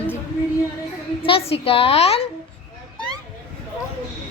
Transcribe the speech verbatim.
ਸਤਿ ਸ਼੍ਰੀ ਅਕਾਲ।